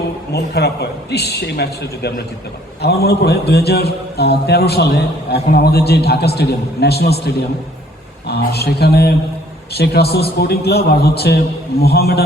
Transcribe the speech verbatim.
মন খারাপ হয়, ইস এই ম্যাচটা যদি আমরা জিততে পারি। আমার মনে পড়ে দুই হাজার তেরো সালে এখন আমাদের যে ঢাকা স্টেডিয়াম, ন্যাশনাল স্টেডিয়াম, সেখানে শেখ রাসেল স্পোর্টিং ক্লাব আর হচ্ছে মোহামেডান